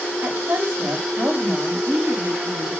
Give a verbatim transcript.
At sunset, Algernon eagerly greeted the